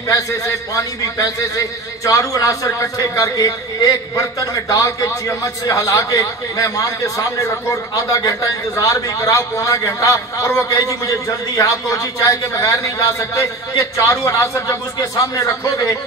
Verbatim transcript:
पैसे से, पानी भी पैसे से, चारों अनासर इकट्ठे करके एक बर्तन में डाल के चम्मच से हिला के मेहमान के सामने रखो, आधा घंटा इंतजार भी कराओ, पौना घंटा, और वो कहे जी मुझे जल्दी है, आप तो जी चाय के बगैर नहीं जा सकते। ये चारों अनासर जब उसके सामने रखोगे